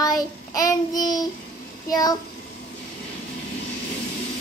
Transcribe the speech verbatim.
I N G. Yo.